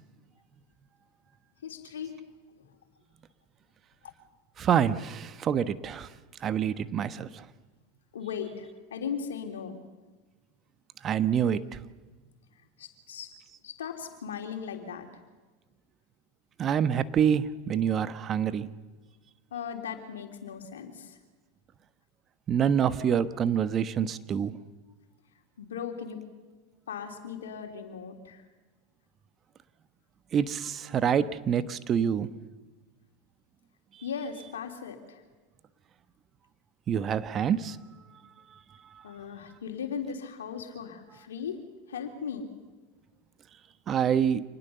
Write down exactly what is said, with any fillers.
History. Fine, forget it. I will eat it myself. Wait, I didn't say no. I knew it. S- s- Stop smiling like that. I am happy when you are hungry. Uh, that makes no sense. None of your conversations do. Bro, can you pass me the remote? It's right next to you. Yes, pass it. You have hands? Uh, you live in this house for free? Help me. I